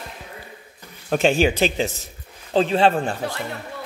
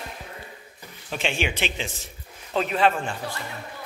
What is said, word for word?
Okay, here, take this. Oh, you have enough. No,